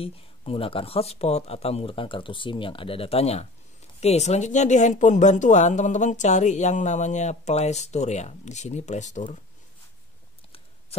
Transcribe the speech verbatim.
menggunakan hotspot atau menggunakan kartu SIM yang ada datanya. Oke, selanjutnya di handphone bantuan, teman-teman cari yang namanya Play Store ya. Di sini Play Store.